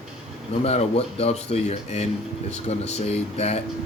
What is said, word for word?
no matter what dumpster you're in, it's going to say that